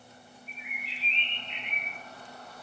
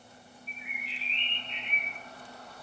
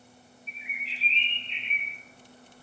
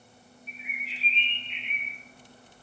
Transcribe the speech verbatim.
(no speech)